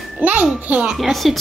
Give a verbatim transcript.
No, you can't. Yes, it's